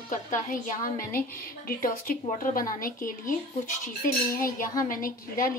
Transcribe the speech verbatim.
करता है। यहाँ मैंने डिटॉक्सिक वाटर बनाने के लिए कुछ चीज़ें ली हैं। यहाँ मैंने खीरा